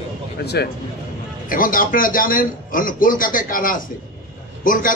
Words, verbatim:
আচ্ছা, এখন তো আপনারা জানেন কলকাতায় কারা আছে। কলকাতা